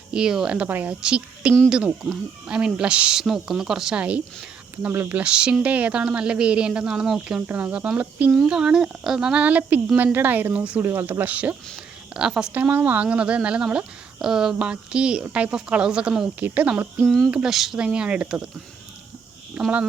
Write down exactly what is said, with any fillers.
ഈ എന്താ പറയുക ചീക്ക് ടിൻറ്റ് നോക്കുന്നു, ഐ മീൻ ബ്ലഷ് നോക്കുന്നു കുറച്ചായി. അപ്പം നമ്മൾ ബ്ലഷിൻ്റെ ഏതാണ് നല്ല വേരിയൻ്റ് എന്നാണ് നോക്കിക്കൊണ്ടിരുന്നത്. അപ്പോൾ നമ്മൾ പിങ്കാണ്, നല്ല പിഗ്മെൻറ്റഡ് ആയിരുന്നു സ്റ്റുഡിയോ പോലത്തെ ബ്ലഷ്. ഫസ്റ്റ് ടൈമാണ് വാങ്ങുന്നത്. എന്നാലും നമ്മൾ ബാക്കി ടൈപ്പ് ഓഫ് കളേഴ്സൊക്കെ നോക്കിയിട്ട് നമ്മൾ പിങ്ക് ബ്ലഷ് തന്നെയാണ് എടുത്തത്. നമ്മൾ